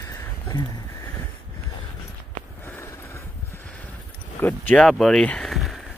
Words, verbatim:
Good job, buddy.